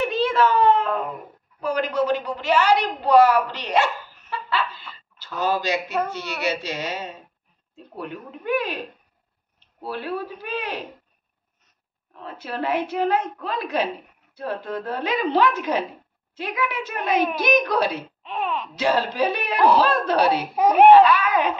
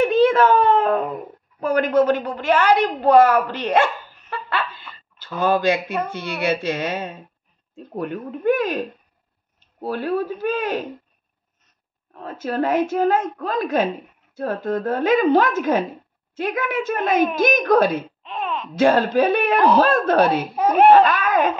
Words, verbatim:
বাবারি বাবারি বাবারি, আরে বাবরে সব একদিন চিকে গেছে। হ্যাঁ তুই কোলে উঠবে, কোলে উঠবে। আমার চোনাই চোনাই কোনখানে, যত দলের মাঝখানে, যেখানে চোনাই কি করে, জাল ফেলে আর মাছ ধরে।